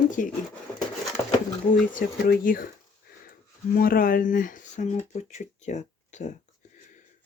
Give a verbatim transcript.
і турбується про їх моральне самопочуття. Так.